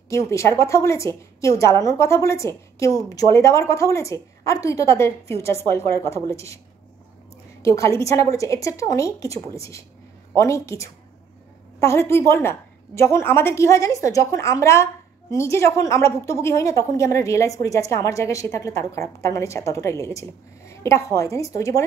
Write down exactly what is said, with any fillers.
কেউ পেশার কথা বলেছে, কেউ জ্বালানোর কথা বলেছে, কেউ জলে দেওয়ার কথা বলেছে, আর তুই তো তাদের ফিউচার স্পয়েল করার কথা বলেছিস। কেউ খালি বিছানা বলেছে, এটসেট্রা অনেক কিছু বলেছিস, অনেক কিছু। তাহলে তুই বল না, যখন আমাদের কি হয় জানিস তো, যখন আমরা নিজে যখন আমরা ভুক্তভোগী হই না, তখন কি আমরা রিয়েলাইজ করি যে আজকে আমার জায়গায় সে থাকলে তারও খারাপ, তার মানে ততটাই লেগেছিল। এটা হয় জানিস তো, ওই যে বলে